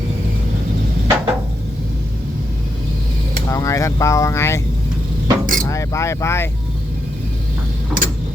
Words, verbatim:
เอาไงท่านเปาเอาไงไปไปไป